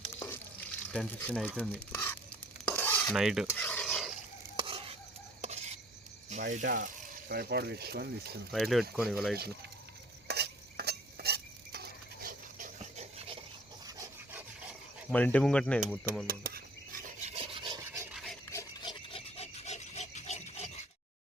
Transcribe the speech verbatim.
Ten fifteen అవుతుంది night. బయట tripod పెట్టుకొని తీస్తుంది. లైట్లు పెట్టుకొని ఇక లైట్లు మన ఇంటి ముంగటనే మొత్తం అన్నమాట.